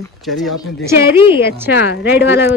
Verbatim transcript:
Cherry आपने देखा? Cherry, अच्छा रेड वाला